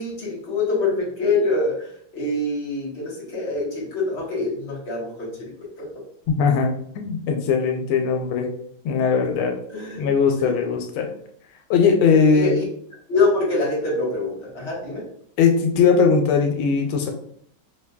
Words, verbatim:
Chiricudo por pequeño y que no sé qué, Chiricudo, ok, nos quedamos con Chiricudo. Excelente nombre, la verdad. Me gusta, me gusta. Oye, Y, eh, y no porque la gente lo pregunta. Ajá, dime. eh, te te iba a preguntar, ¿y, y tus